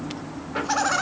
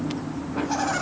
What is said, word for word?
(no speech)